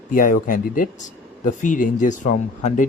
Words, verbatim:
P I O candidates. The fee ranges from one hundred